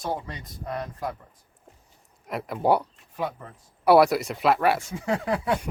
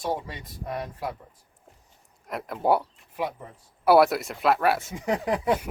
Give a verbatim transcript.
salted meats and flatbreads. And, and what? Flatbreads. Oh, I thought you said flat rats.